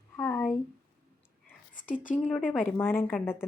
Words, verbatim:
Hi. സ്റ്റിച്ചിങ്ങിലൂടെ വരുമാനം കണ്ടെത്തുന്ന